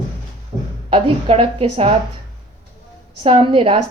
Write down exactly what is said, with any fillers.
अधिक कड़क के साथ सामने रास्ते